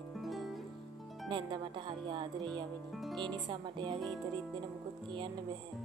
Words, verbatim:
නැන්ද මට හරි ආදරෙයි යවිනි. ඒ නිසා මට එයාගේ හිත රිද්දෙන මුකුත් කියන්න බෑ.